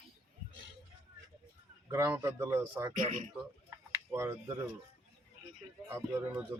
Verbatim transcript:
గ్రామ పెద్దల సహకారంతో వారిద్దరూ ఆధ్వర్యంలో